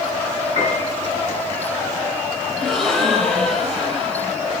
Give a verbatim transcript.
(no speech)